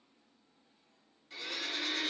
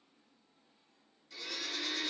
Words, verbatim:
(no speech)